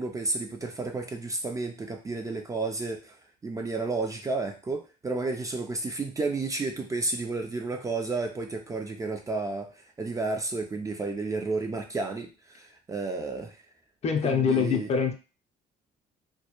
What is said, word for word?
penso di poter fare qualche aggiustamento e capire delle cose in maniera logica, ecco, però magari ci sono questi finti amici e tu pensi di voler dire una cosa e poi ti accorgi che in realtà è diverso e quindi fai degli errori marchiani. Eh, Tu intendi le quindi differenze